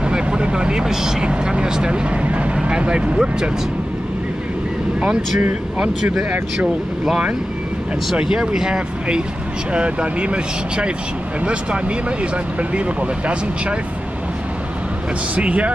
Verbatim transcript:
and they put a Dyneema sheet, come here Stanley, and they've whipped it onto onto the actual line. And so here we have a uh, Dyneema chafe sheet, and this Dyneema is unbelievable. It doesn't chafe. Let's see here.